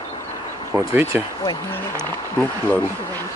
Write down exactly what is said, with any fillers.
Вот видите? Ой, не, не, не. Ну, ладно.